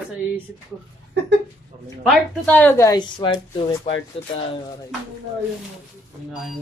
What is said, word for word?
Sa isip ko. Part two tayo guys. Part two. May part two tayo. Right.